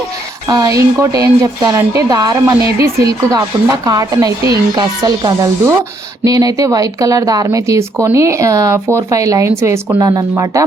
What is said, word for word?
ఇంకోటి ఏం చెప్తానంటే దారం అనేది సిల్క్ కాకుండా కాటన్ అయితే ఇంకా అస్సలు కదలదు. నేనైతే వైట్ కలర్ దారమే తీసుకొని ఫోర్ ఫైవ్ లైన్స్ వేసుకున్నాను అనమాట.